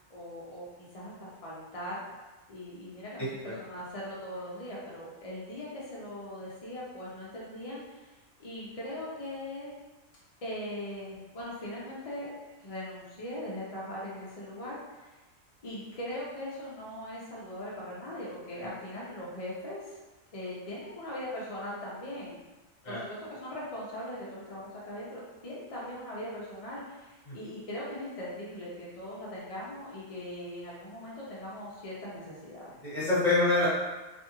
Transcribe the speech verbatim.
o, o quizás hasta faltar. Y, y mira que no Sí, soy claro. persona de hacerlo todos los días, pero el día que se lo decía, pues no entendían. Y creo que, eh, bueno, finalmente renuncié, dejé de trabajar en ese lugar y creo que eso no es saludable para nadie, porque al final los jefes eh, tienen una vida personal también. Por Claro. supuesto que son responsables de todo el trabajo que sacan ahí, pero tienen también una vida personal y, Ujú. y creo que es entendible que todos la tengamos y que en algún momento tengamos ciertas necesidades. Esa fue una de las